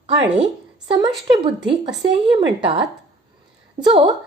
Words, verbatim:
आणि समष्टी बुद्धी असेही म्हणतात, जो